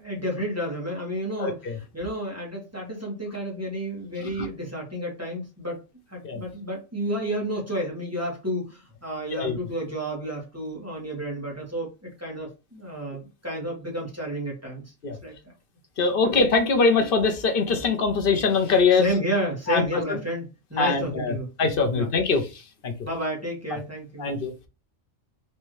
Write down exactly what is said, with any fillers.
It definitely does. I mean, I mean, you know, Okay. you know, and that that is something kind of very, very disheartening at times. But at- Yeah. but but you are, you have no choice. I mean, you have to uh, you have to do a job. You have to earn your bread and butter. So it kind of uh, kind of becomes challenging at times. Yeah. It's like that. So, okay, thank you very much for this uh, interesting conversation on careers Same here. Same and here, my person. friend. Nice And talking to uh, you. nice talking to you. Yeah. Thank you. Thank you. Bye bye. Take Bye. care. Thank you. And you.